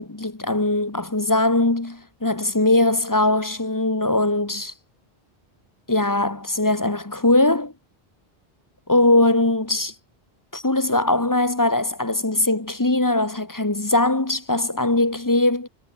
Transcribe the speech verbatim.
liegt am, auf dem Sand und hat das Meeresrauschen und ja, das Meer ist einfach cool. Und Pool ist aber auch nice, weil da ist alles ein bisschen cleaner, du hast halt keinen Sand, was an dir klebt.